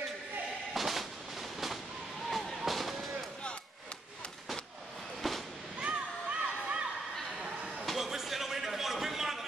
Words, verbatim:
Well, we're still over in the corner. We're